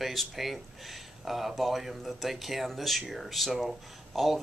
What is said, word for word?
base paint uh, volume that they can this year. So all of